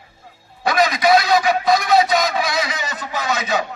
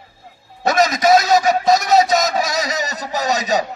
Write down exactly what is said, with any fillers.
उन अधिकारियों का तलवा चाट रहे हैं वो सुपरवाइजर।